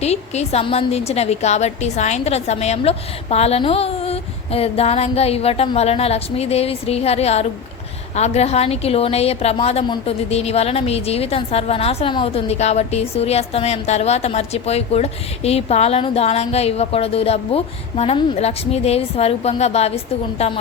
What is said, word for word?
కి సంబంధించినవి కాబట్టి సాయంత్రం సమయంలో పాలను దానంగా ఇవ్వటం వలన లక్ష్మీదేవి శ్రీహరి ఆరు ఆగ్రహానికి లోనయ్యే ప్రమాదం ఉంటుంది. దీని వలన మీ జీవితం సర్వనాశనం అవుతుంది. కాబట్టి సూర్యాస్తమయం తర్వాత మర్చిపోయి కూడా ఈ పాలను దానంగా ఇవ్వకూడదు. డబ్బు మనం లక్ష్మీదేవి స్వరూపంగా భావిస్తూ ఉంటాము.